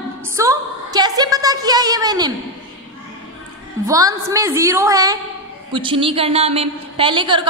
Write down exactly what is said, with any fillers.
सो so, कैसे पता किया ये मैंने? वंस में जीरो है, कुछ नहीं करना हमें, पहले करो